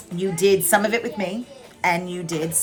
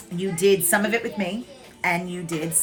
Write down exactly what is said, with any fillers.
You did some of it with me, and you did